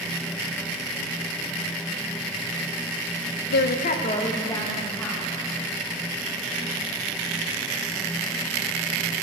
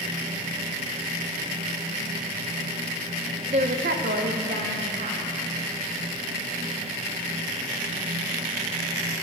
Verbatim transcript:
There was a trap door leading down.